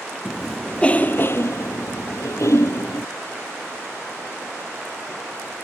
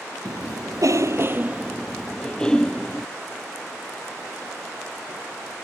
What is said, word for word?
(no speech)